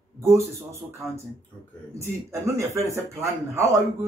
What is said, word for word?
Ghost is also counting. Okay. See, and when your friend is planning, how are you going